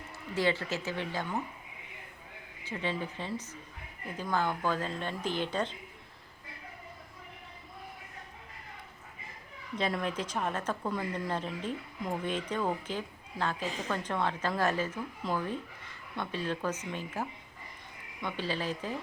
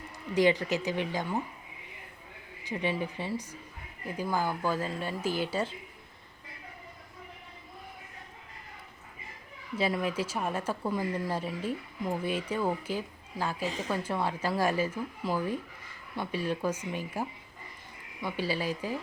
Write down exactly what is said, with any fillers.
థియేటర్కి అయితే వెళ్ళాము. చూడండి ఫ్రెండ్స్, ఇది మా బోధనలోని థియేటర్. జనం అయితే చాలా తక్కువ మంది ఉన్నారండి. మూవీ అయితే ఓకే, నాకైతే కొంచెం అర్థం కాలేదు మూవీ. మా పిల్లల కోసమే, ఇంకా మా పిల్లలు అయితే